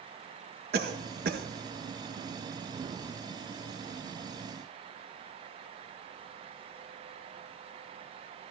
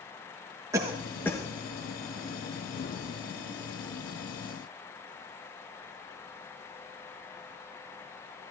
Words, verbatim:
(no speech)